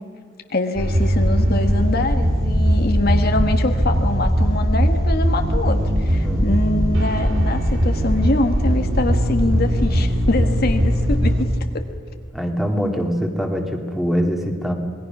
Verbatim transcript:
exercício nos dois andares, e, mas geralmente eu, falo, eu mato um andar e depois eu mato o outro. Na, na situação de ontem eu estava seguindo a ficha, descendo e subindo. Ah, então, Moki, você estava tipo exercitando